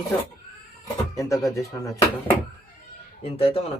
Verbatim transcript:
ఎంత కట్ చేసినా చూడండి, ఇంత అయితే మనకు